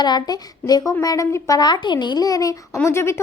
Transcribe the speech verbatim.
पराठे। देखो मैडम जी पराठे नहीं ले रहे और मुझे भी